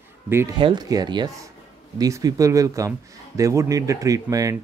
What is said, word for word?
Be it healthcare, yes, these people will come, they would need the treatment,